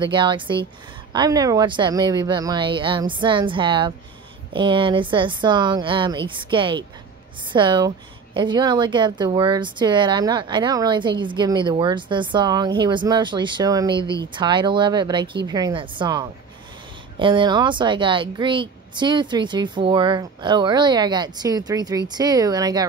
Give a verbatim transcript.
the Galaxy. I've never watched that movie, but my um, sons have, and it's that song um, Escape. So if you want to look up the words to it, I'm not, I don't really think he's giving me the words to this song. He was mostly showing me the title of it, but I keep hearing that song. And then also I got Greek two three three four. Oh, earlier I got two three three two, and I got